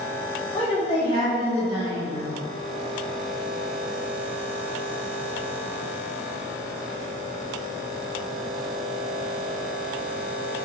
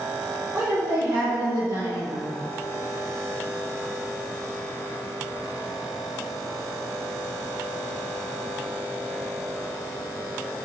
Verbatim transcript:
Why don't they have it in the dining room?